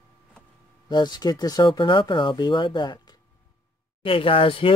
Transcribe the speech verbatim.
Let's get this open up and I'll be right back. Okay guys, here